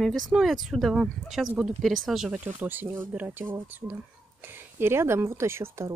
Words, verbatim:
Весной отсюда. Сейчас буду пересаживать вот осенью, убирать его отсюда. И рядом вот еще второй.